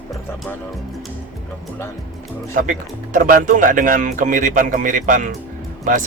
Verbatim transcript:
pertama enam bulan. Tapi terbantu nggak dengan kemiripan-kemiripan bahasa